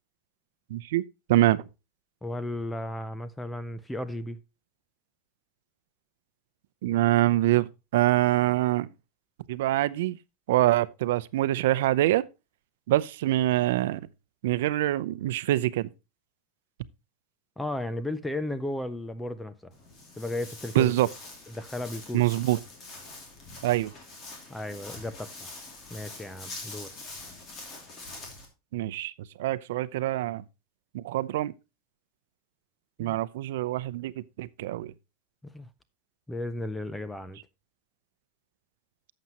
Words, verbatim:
ماشي. تمام. ولا مثلا في ار جي بي؟ آه، بيبقى بيبقى عادي، وبتبقى اسمه إيه ده، شريحة عادية، بس من من غير، مش فيزيكال. اه يعني بيلت ان جوه البورد نفسها، تبقى جايه في التليفون، بالظبط. تدخلها بلوتوث. مظبوط. ايوه. ايوه اجابتك صح. ماشي يا عم، دور. ماشي، اسألك سؤال كده مخضرم، ما يعرفوش غير واحد ليه في التك أوي. باذن الله الاجابه عندي.